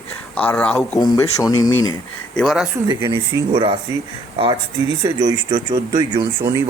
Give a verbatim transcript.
আর রাহু কমবে শনি মিনে। এবার আসুন দেখে নিই সিংহ রাশি। আজ তিরিশে জ্যৈষ্ঠ, চোদ্দোই জুন শনিবার।